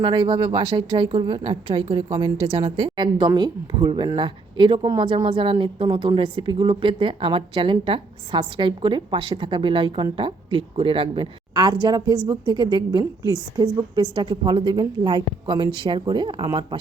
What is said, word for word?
আপনারা এইভাবে বাসায় ট্রাই করবেন আর ট্রাই করে কমেন্টে জানাতে একদমই ভুলবেন না। এরকম মজার মজার নিত্য নতুন রেসিপিগুলো পেতে আমার চ্যানেলটা সাবস্ক্রাইব করে পাশে থাকা বেল আইকনটা ক্লিক করে রাখবেন। আর যারা ফেসবুক থেকে দেখবেন প্লিজ ফেসবুক পেজটাকে ফলো দেবেন, লাইক কমেন্ট শেয়ার করে আমার পাশে